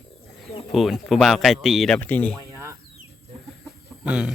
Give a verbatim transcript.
พูนผู้บ่าวไก่ตีแล้วที่นี่อืม